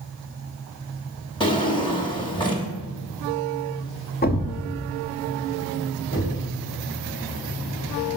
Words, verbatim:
(no speech)